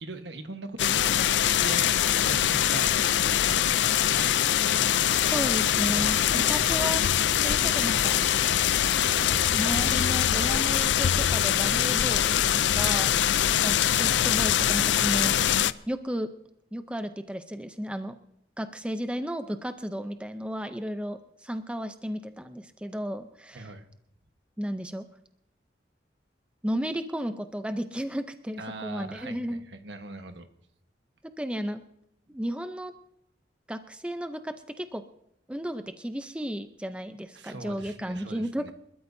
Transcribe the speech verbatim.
いろいろいろんなことにそうですね。私はそれこそなんか周りの親の影響とかでバレーボールがバスケットボールとかなんかそのよくよくあるって言ったら失礼ですね。あの学生時代の部活動みたいのはいろいろ参加はしてみてたんですけど、はいはい、なんでしょう。のめり込むことができなくてそこまで。はいはいはい、なるほどなるほど。特にあの日本の学生の部活って結構運動部って厳しいじゃないですか、上下関係とか。